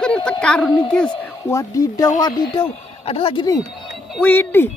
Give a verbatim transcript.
Kan yang tekarun nih guys. Wadidaw, wadidaw. Ada lagi nih. Widih.